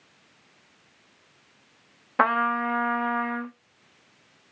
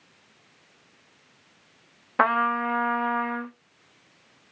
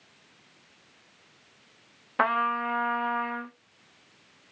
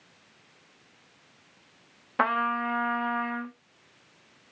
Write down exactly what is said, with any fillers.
(no speech)